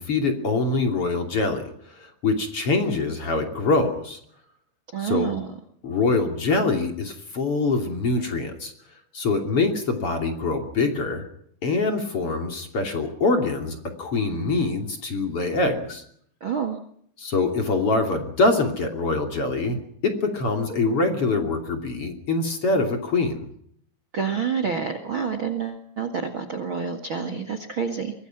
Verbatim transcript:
feed it only royal jelly, which changes how it grows. So, Oh, royal jelly is full of nutrients, so it makes the body grow bigger and forms special organs a queen needs to lay eggs. oh, So, if a larva doesn't get royal jelly, it becomes a regular worker bee instead of a queen. got it. Wow, I didn't know that about the royal jelly. That's crazy.